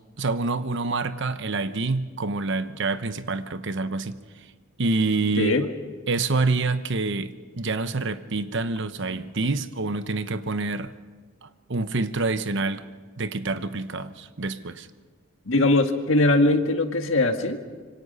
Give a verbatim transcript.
O sea, uno, uno marca el I D como la llave principal, creo que es algo así. Y Sí. eso haría que ya no se repitan los I Ds o uno tiene que poner un filtro adicional de quitar duplicados después. Digamos, generalmente lo que se hace